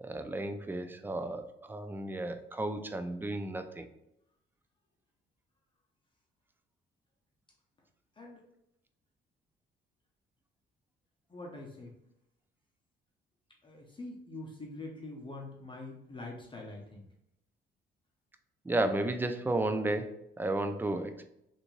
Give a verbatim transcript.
uh, lying face or on a couch and doing nothing. And what I say, uh, see, you secretly want my lifestyle, I think. Yeah, maybe just for one day I want to